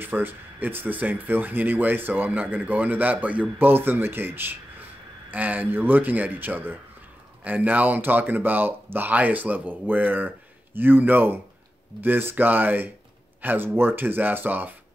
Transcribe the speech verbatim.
first. It's the same feeling anyway, so I'm not going to go into that. But you're both in the cage, and you're looking at each other. And now I'm talking about the highest level, where you know this guy has worked his ass off